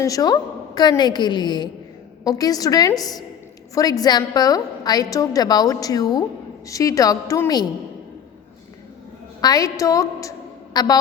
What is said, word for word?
Show करने के लिए. Okay students, for example I talked about you, she talked to me. I talked about